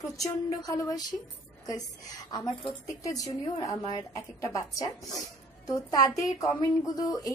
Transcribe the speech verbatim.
প্রচন্ড ভালোবাসি, বিকজ আমার প্রত্যেকটা জুনিয়র আমার এক একটা বাচ্চা। তো তাদের কমেন্টগুলো